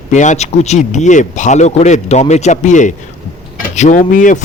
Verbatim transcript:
পেঁয়াজ কুচি দিয়ে ভালো করে দমে চাপিয়ে জমিয়ে